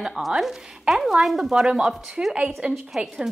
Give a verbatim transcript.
on and line the bottom of two eight inch cake tins